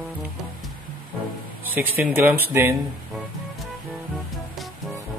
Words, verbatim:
sixteen grams din.